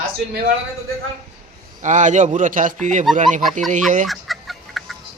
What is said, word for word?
અશ્વિન મેવાડા ને તો દેખાણ આ જો ભૂરો છાસ પીવે ભૂરાની ફાટી રહી હવે